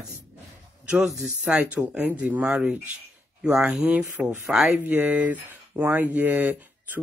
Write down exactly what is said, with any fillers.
just decide to end the marriage. You are in for five years, one year,